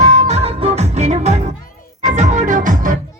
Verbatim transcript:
(no speech)